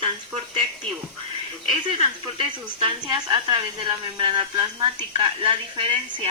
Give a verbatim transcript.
Transporte activo. Es el transporte de sustancias a través de la membrana plasmática. La diferencia